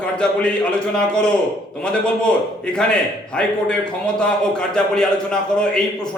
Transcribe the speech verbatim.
কার্যাবলী আলোচনা করো। তোমাদের বলবো এখানে হাইকোর্টের ক্ষমতা ও কার্যাবলী আলোচনা করো, এই প্রশ্ন